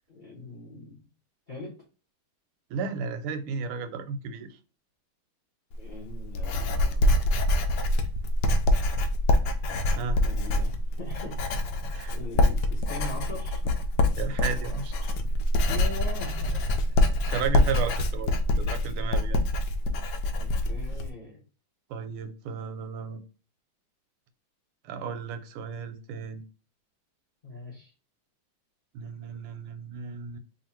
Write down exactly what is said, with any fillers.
التالت. لا لا لا، تالت مين يا راجل؟ ده رقم كبير. ال- ها. ال- الثاني عشر. الحادي عشر. كان راجل حلو على فكرة برضه، بتضحك دماغي يعني. اوكي. طيب آه، أقول لك سؤال تاني. ماشي.